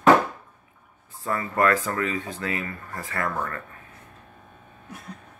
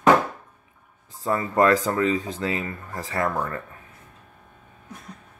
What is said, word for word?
sung by somebody whose name has hammer in it.